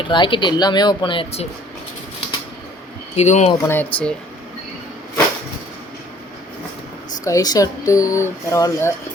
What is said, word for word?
Rocket எல்லாமே open ஆயிடுச்சு. இதுவும் ஓப்பன் ஆயிடுச்சு. ஸ்கை ஷாட்டு பரவாயில்ல.